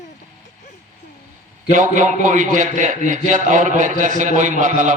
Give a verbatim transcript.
क्योंकि उनको इज्जत इज्जत और बेइज्जत से कोई मतलब